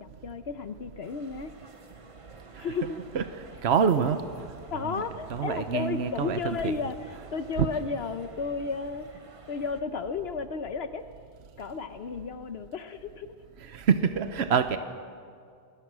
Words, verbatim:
Chơi cái Thành Tri Kỷ luôn á. Có luôn hả? Có. Có vẻ nghe nghe có vẻ thân thiện. Tôi chưa bao giờ tôi tôi vô tôi thử, nhưng mà tôi nghĩ là chắc cỡ bạn thì vô được. Ok.